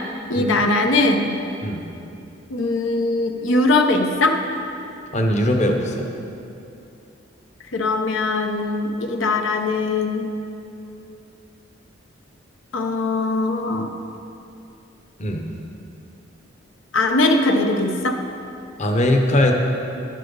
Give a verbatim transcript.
이 나라는 음, 유럽에 있어? 아니, 유럽에 없어. 그러면 이 나라는 어 음. 아메리카 내륙에 있어? 아메리카에